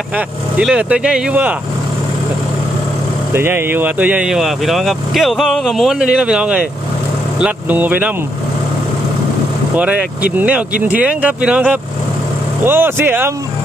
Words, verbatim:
อีเลือดตัวใหญ่อยู่บ่ตัวใหญ่อยู่ว่ะตัวใหญ่อยู่ว่ะพี่น้องครับเกี่ยวข้าวกับม้วนตัวนี้นะพี่น้องเลยลัดหนูไปน้ำพอได้กินแนวกินเทียงครับพี่น้องครับโอ้เสีย